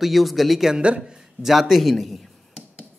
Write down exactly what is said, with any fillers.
तो ये उस गली के अंदर जाते ही नहीं।